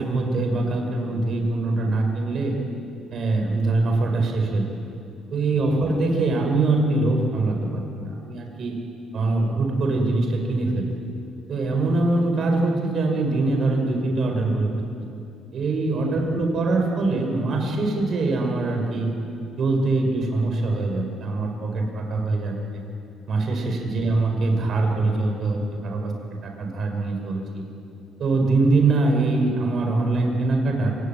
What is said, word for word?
মধ্যে বা কালকের মধ্যেই পণ্যটা না কিনলে অ্যা ধরেন অফারটা শেষ হয়ে যাবে। তো এই অফার দেখে আমিও আরকি লোভ সামলাতে পারছি না। আমি আরকি আ হুট করে জিনিসটা কিনে ফেলি। তো এমন, এমন কাজ হচ্ছে যে আমি দিনে ধরেন দুই তিন টা অর্ডার করে ফেলছি। এই অর্ডারগুলো করার ফলে মাস শেষে যেয়ে আমার আরকি চলতে একটু সমস্যা হয়ে যাচ্ছে। আমার পকেট ফাঁকা হয়ে যাচ্ছে। মাসের শেষে যেয়ে আমাকে ধার করে চলতে হচ্ছে। কারো কাছ থেকে টাকা ধার নিয়ে চলছি। তো দিন, দিন না এই আমার অনলাইন কেনাকাটা